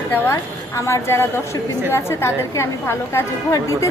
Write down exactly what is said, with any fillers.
দেওয়ার আমার যারা দর্শকবৃন্দ আছে তাদেরকে আমি ভালো কাজ উপহার দিতে